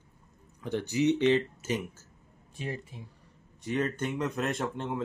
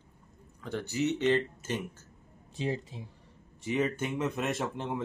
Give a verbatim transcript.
अच्छा जी eight think जी eight think जी eight think में fresh अपने को